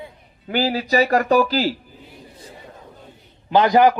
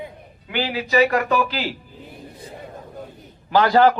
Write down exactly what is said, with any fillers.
मी निश्चय करतो की माझ्या